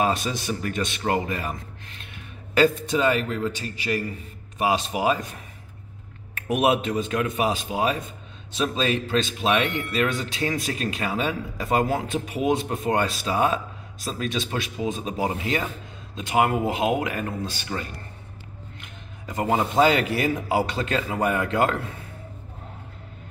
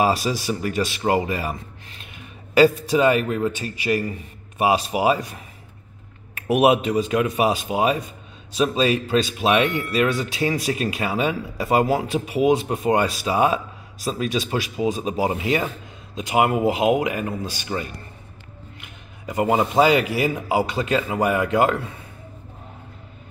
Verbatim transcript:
classes, simply just scroll down. If today we were teaching Fast Five, all I'd do is go to Fast Five, simply press play. There is a ten second count in. If I want to pause before I start, simply just push pause at the bottom here. The timer will hold and on the screen. If I want to play again, I'll click it and away I go.